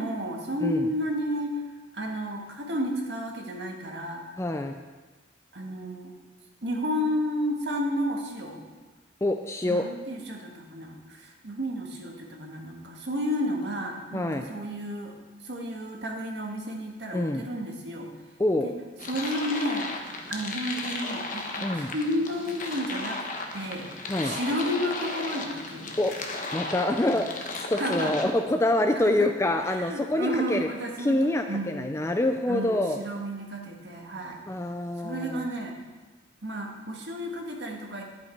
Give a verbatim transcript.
もそんなに、うん、あの過度に使うわけじゃないから、はい、あの日本産の塩お塩っていう塩だったかな、海の塩って言ったかな、なんかそういうのが、はい、そういうそういう類のお店に行ったら売ってるんですよ。うん、おでそれをね、あの金属部分じゃなくて、はい、白身のところにおまた一つのこだわりというか、あのそこにかける、金にはかけない。なるほど。白身にかけて、はい。それがね、まあお塩にかけたりとか